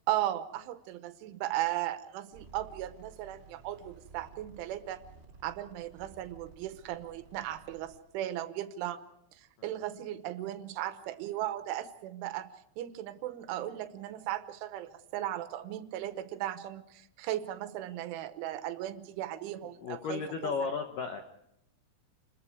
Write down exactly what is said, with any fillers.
آه، أحُط الغسيل بقى غسيل أبيض مثلًا يقعد له بالساعتين تلاتة عقبال ما يتغسل وبيسخن ويتنقع في الغسالة ويطلع، الغسيل الألوان مش عارفة إيه، وأقعد أقسّم بقى، يمكن أكون أقول لك إن أنا ساعات باشغّل الغسالة على طقمين تلاتة كده عشان خايفة مثلًا لا لا ألوان تيجي عليهم أو وكل خايفة دي كذا. دورات بقى.